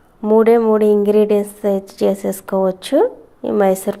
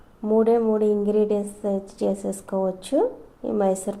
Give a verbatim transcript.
మూడే మూడు ఇంగ్రీడియంట్స్ అయితే చేసేసుకోవచ్చు ఈ మైసూర్